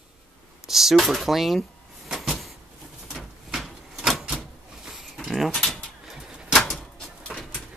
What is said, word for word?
Super clean. Yeah.